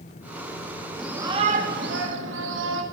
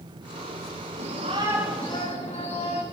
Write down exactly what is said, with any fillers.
(no speech)